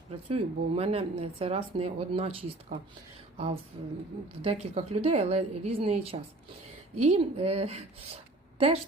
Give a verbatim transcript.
працюю, бо в мене це раз не одна чистка, а в, в декількох людей, але різний час. І е, теж